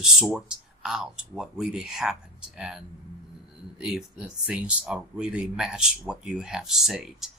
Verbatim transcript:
to sort out what really happened and if the things are really match what you have said.